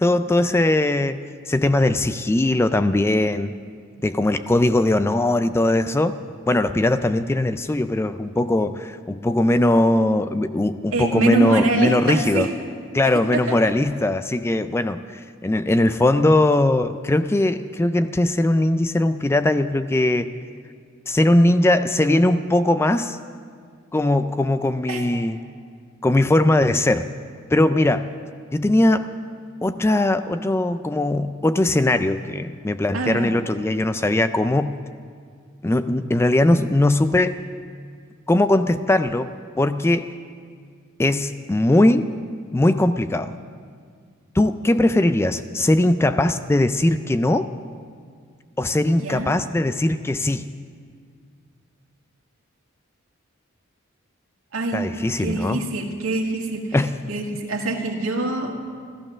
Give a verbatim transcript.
Todo, todo ese, ese tema del sigilo también, de como el código de honor y todo eso. Bueno, los piratas también tienen el suyo, pero es un poco, un poco menos, un, un Eh, poco menos menos, menos moralista, rígido. sí. Claro, menos moralista. Así que, bueno, en el, en el fondo, creo que, creo que entre ser un ninja y ser un pirata, yo creo que ser un ninja se viene un poco más como, como con mi, con mi forma de ser. Pero mira, yo tenía otra, otro, como otro escenario que me A plantearon ver. el otro día, yo no sabía cómo, no- en realidad no, no supe cómo contestarlo porque es muy, muy complicado. ¿Tú qué preferirías? ¿Ser incapaz de decir que no o ser ¿Ya? incapaz de decir que sí? Está Ay, qué difícil, ¿no? difícil, qué difícil, qué difícil. O sea que yo